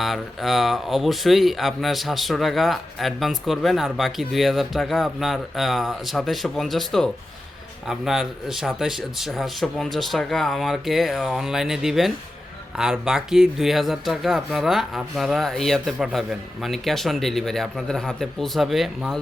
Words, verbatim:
আর অবশ্যই আপনার সাতশো টাকা অ্যাডভান্স করবেন, আর বাকি দুই হাজার টাকা আপনার সাতাইশশো পঞ্চাশ তো আপনার সাতাইশ সাতশো পঞ্চাশ টাকা আমাকে অনলাইনে দিবেন, আর বাকি দুই হাজার টাকা আপনারা আপনারা ইয়াতে পাঠাবেন, মানে ক্যাশ অন ডেলিভারি আপনাদের হাতে পৌঁছাবে মাল।